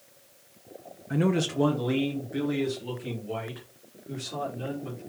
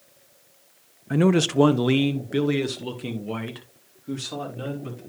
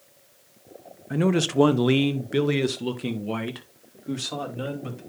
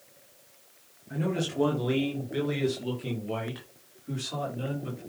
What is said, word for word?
I noticed one lean, bilious-looking wight, who sought none but the